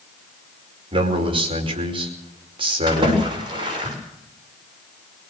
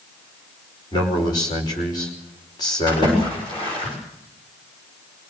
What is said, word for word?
Numberless centuries, et cetera.